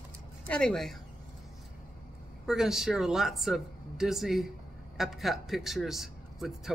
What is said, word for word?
Anyway, we're going to share lots of Disney Epcot pictures with Toby.